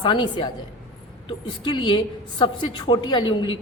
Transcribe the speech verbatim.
आसानी से आ जाए। तो इसके लिए सबसे छोटी वाली उंगली